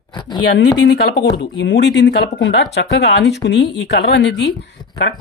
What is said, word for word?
ఈ అన్నిటిని కలపకూడదు, ఈ మూడింటిని కలపకుండా చక్కగా ఆనించుకుని ఈ కలర్ అనేది కరెక్ట్